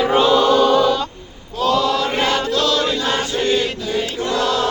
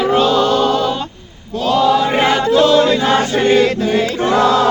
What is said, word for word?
порятуй наш рідний край.